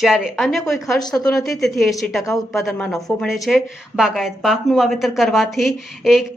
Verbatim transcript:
જ્યારે અન્ય કોઈ ખર્ચ થતો નથી, તેથી એંસી ટકા ઉત્પાદનમાં નફો મળે છે. બાગાયત પાકનું વાવેતર કરવાથી એક